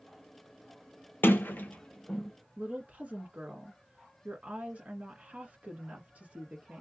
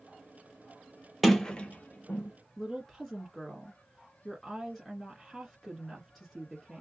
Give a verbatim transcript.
Little peasant girl, your eyes are not half good enough to see the king.